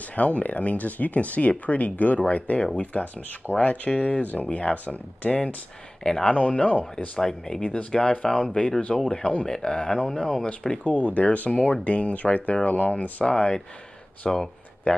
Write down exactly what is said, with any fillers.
helmet. I mean, just you can see it pretty good right there. We've got some scratches and we have some dents, and I don't know, it's like maybe this guy found Vader's old helmet. uh, I don't know. That's pretty cool. There's some more dings right there along the side, so